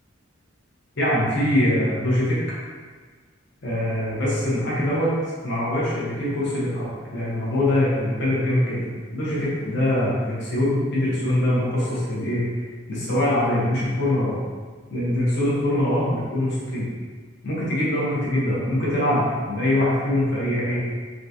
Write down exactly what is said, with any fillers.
يعني في آه، لوجيتك. آه، بس المحاكي دوت ما عرباش ان في كرسي بيتحرك، لان الموضوع ده هيبقى مكلف جامد جدا. لوجيتك ده دركسيون، في دركسيون ده مخصص للايه، للسواقه العاديه مش الفورمولا واحد، لان دركسيون الفورمولا واحد بيكون مستطيل. ممكن تجيب ده، ممكن تجيب ده، ممكن تلعب باي واحد فيهم في اي ايه